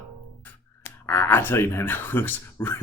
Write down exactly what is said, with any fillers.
I tell you, man, it looks really